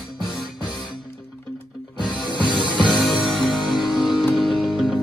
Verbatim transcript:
(no speech)